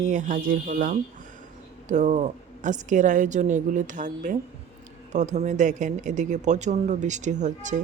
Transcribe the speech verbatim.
নিয়ে হাজির হলাম। তো আজকের আয়োজন এগুলি থাকবে। প্রথমে দেখেন এদিকে প্রচণ্ড বৃষ্টি হচ্ছে।